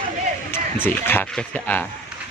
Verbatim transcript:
สิคักก็จะอ่า